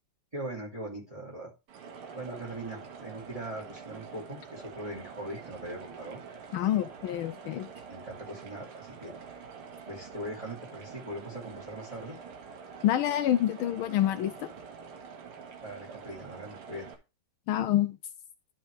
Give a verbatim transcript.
Qué bueno, qué bonito, de verdad. Bueno, Catalina, tengo que ir a cocinar un poco, que es otro de mis hobbies que no te había contado. Ah, ok, ok. Me encanta cocinar, así que pues te voy dejando que parece y volvemos a conversar más tarde. Dale, dale, yo te vuelvo a llamar, ¿listo? Dale, Catalina, nos vemos, cuídate. Chao.